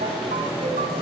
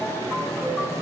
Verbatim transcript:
(no speech)